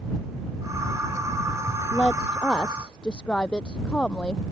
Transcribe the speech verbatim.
Let us describe it calmly.